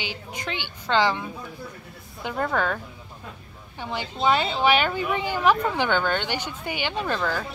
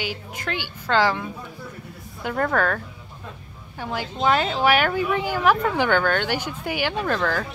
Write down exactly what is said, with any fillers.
a treat from the river. I'm like, why, why are we bringing them up from the river? They should stay in the river.